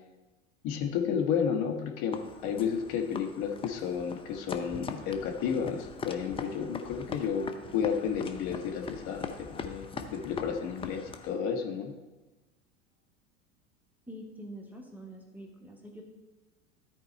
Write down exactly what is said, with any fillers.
Y siento que es bueno, ¿no? Porque hay veces que hay películas que son, que son educativas. Por ejemplo, yo creo que yo pude aprender inglés gracias a de, de películas en inglés y todo eso, ¿no? Sí, tienes razón, las películas ayudan.